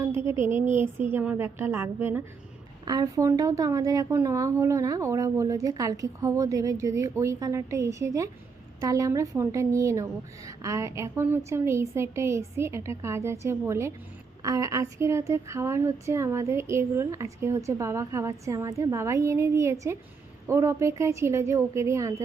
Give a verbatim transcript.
ওখান থেকে টেনে নিয়ে এসেছি যে আমার ব্যাগটা লাগবে না। আর ফোনটাও তো আমাদের এখন নেওয়া হলো না, ওরা বললো যে কালকে খবর দেবে, যদি ওই কালারটা এসে যায় তাহলে আমরা ফোনটা নিয়ে নেব। আর এখন হচ্ছে আমরা এই সাইডটায় এসেছি একটা কাজ আছে বলে। আর আজকে রাতে খাবার হচ্ছে আমাদের এগ রোল। আজকে হচ্ছে বাবা খাওয়াচ্ছে আমাদের, বাবাই এনে দিয়েছে, ওর অপেক্ষায় ছিল যে ওকে দিয়ে আনতে